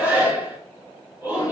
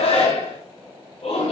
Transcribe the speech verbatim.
(no speech)